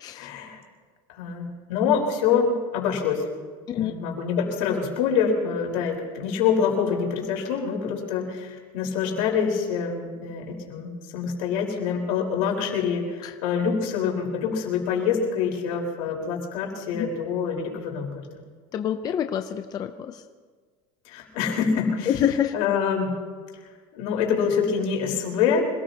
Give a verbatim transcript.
А, но всё обошлось. М, Мгм. могу небо сразу спойлер, э, да, и как бы ничего плохого не произошло. Мы просто наслаждались, эм, э, этим самостоятельным л лакшери, э, люксовым люксовой поездкой, э, в плацкарте Мгм. до Великого Новгорода. Это был первый класс или второй класс? Эм, ну, это было всё-таки не СВ.